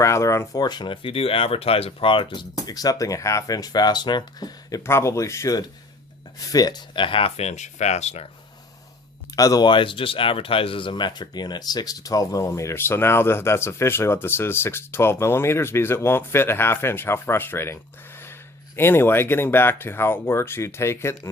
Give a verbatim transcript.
rather unfortunate. If you do advertise a product as accepting a half-inch fastener, it probably should fit a half-inch fastener. Otherwise, just advertise as a metric unit, six to twelve millimeters. So now that that's officially what this is, six to twelve millimeters, because it won't fit a half-inch. How frustrating. Anyway, getting back to how it works, you take it and